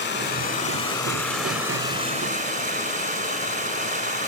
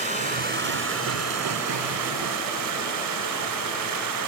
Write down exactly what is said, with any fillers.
(no speech)